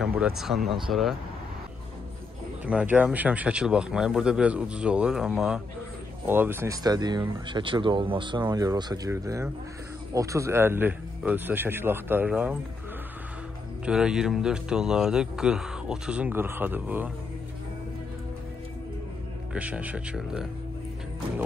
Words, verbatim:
Burada çıxandan sonra deməli, gəlmişəm şəkil baxmaya. Burada biraz ucuz olur, amma ola bilsin istədiyim şəkil də olmasın. Ona görə olsa girdim. otuz əlli ölçüdə şəkil axtarıram. Görə iyirmi dörd dollardır. qırx, otuzun qırxadır bu. Qəşəng şəkildir.